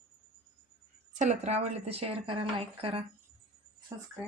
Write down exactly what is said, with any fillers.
चला तर आवडले तर शेअर करा, लाईक करा, सबस्क्राईब